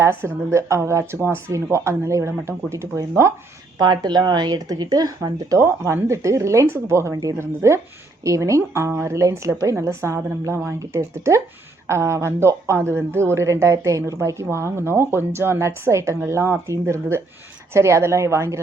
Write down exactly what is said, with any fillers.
Class இருந்தது ஆகாச்சுக்கும் அஸ்வினுக்கும், அதனால இவளை மட்டும் கூட்டிகிட்டு போயிருந்தோம். பாட்டுலாம் எடுத்துக்கிட்டு வந்துட்டோம். வந்துட்டு ரிலையன்ஸுக்கு போக வேண்டியது இருந்தது. ஈவினிங் ரிலையன்ஸில் போய் நல்ல சாதனம்லாம் வாங்கிட்டு எடுத்துகிட்டு வந்தோம். அது வந்து ஒரு ரெண்டாயிரத்தி ஐநூறுரூபாய்க்கு வாங்கினோம். கொஞ்சம் நட்ஸ் ஐட்டங்கள்லாம் தீர்ந்து இருந்தது. சரி அதெல்லாம் வாங்கிட